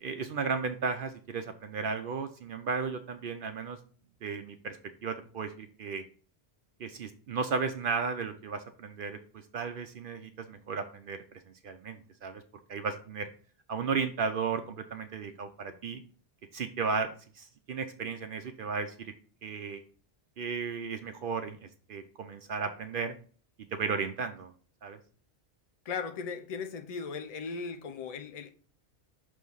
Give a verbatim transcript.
e es una gran ventaja si quieres aprender algo. Sin embargo, yo también, al menos de mi perspectiva, te puedo decir que que si no sabes nada de lo que vas a aprender, pues tal vez sí necesitas mejor aprender presencialmente, ¿sabes? Porque ahí vas a tener a un orientador completamente dedicado para ti, que sí te va, sí, sí tiene experiencia en eso y te va a decir que, que es mejor este, comenzar a aprender y te va a ir orientando, ¿sabes? Claro, tiene, tiene sentido. Él, él como él, él